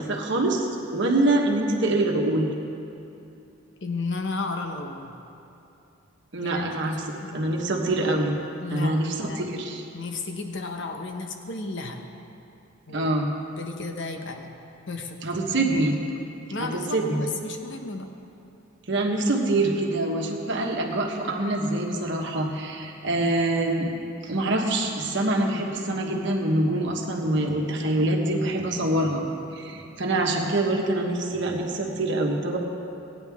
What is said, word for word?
خالص ولا ان انت تقري العقول؟ ان انا اقرا العقول. لا انا عكسك، انا نفسي اطير قوي، انا لا نفسي انا اطير. نفسي جدا اقرا عقول الناس كلها. اه بالنسبه لي كده ده يبقى بيرفكت. هتتصدمي ما بالظبط، هتتصدمي. بس مش مهم بقى. لا انا نفسي اطير كده واشوف بقى الاجواء فوق عامله ازاي بصراحه. آم، معرفش السما، انا بحب السما جدا والنجوم اصلا و- والتخيلات دي، وبحب اصورها. فانا عشان كده بقولك انا نفسي، لا نفسي اطير قوي. طب